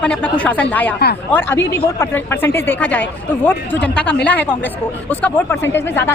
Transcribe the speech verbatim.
मैंने अपना कुछ शासन लाया हाँ। और अभी भी वोट परसेंटेज देखा जाए तो वोट जो जनता का मिला है कांग्रेस को, उसका वोट परसेंटेज में ज्यादा